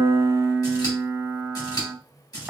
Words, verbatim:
(no speech)